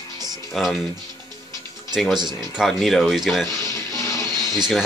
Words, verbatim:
um, dang, what's his name? Cognito. He's gonna, he's gonna